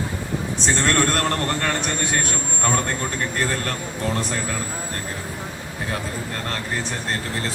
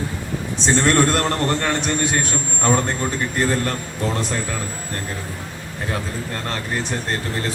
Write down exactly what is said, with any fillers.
സിനിമയിൽ ഒരു തവണ മുഖം കാണിച്ചതിന് ശേഷം അവിടെ നിന്ന് ഇങ്ങോട്ട് കിട്ടിയതെല്ലാം ബോണസ് ആയിട്ടാണ് ഞാൻ കരുതുന്നത്. കാര്യം അതിൽ ഞാൻ ആഗ്രഹിച്ച ഏറ്റവും വലിയ